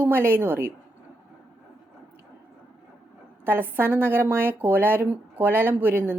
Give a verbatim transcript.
മലയെന്ന് പറയും. തലസ്ഥാന നഗരമായ കോലാരും കോലാലംപൂരിൽ നിന്ന്